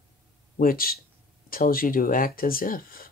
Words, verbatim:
which tells you to act as if.